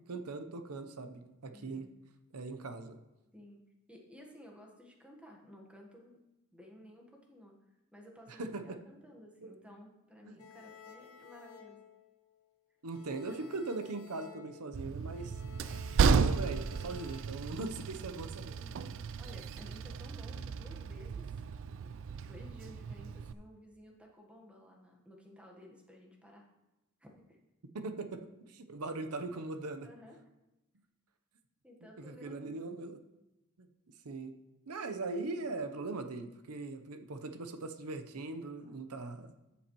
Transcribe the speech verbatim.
cantando, tocando, sabe? Aqui é, em casa. Sim. E, e assim, eu gosto de cantar. Não canto bem nem um pouquinho, ó. Mas eu passo muito tempo cantando, assim. Então, pra mim, o karaokê é maravilhoso. Entendo. Eu fico cantando aqui em casa também sozinho, mas. É, sozinho. Então, não sei se é bom saber. Olha, a gente é tão bom que duas vezes, dois dias diferentes, assim, um vizinho tacou bomba lá na, no quintal deles pra gente parar. O barulho tava incomodando. Uhum. Então, tô vendo. Sim. Mas aí é problema dele, porque o importante é a pessoa estar se divertindo, não tá